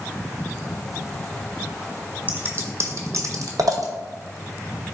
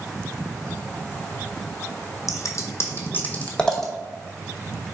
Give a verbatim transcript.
(no speech)